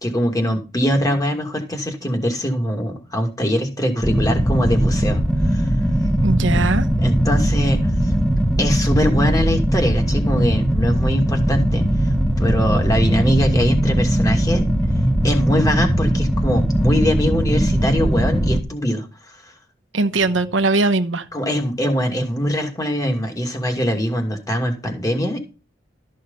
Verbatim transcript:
que como que no pilla otra weá mejor que hacer que meterse como a un taller extracurricular como de buceo. Ya. Entonces, es súper buena la historia, ¿cachai? Como que no es muy importante, pero la dinámica que hay entre personajes es muy bacán porque es como muy de amigo universitario, weón, y estúpido. Entiendo, con la vida misma. Como es, es, weón, es muy real con la vida misma. Y esa weá yo la vi cuando estábamos en pandemia